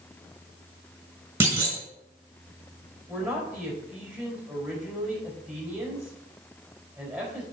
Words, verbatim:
Were not the Ephesians originally Athenians? And Ephesus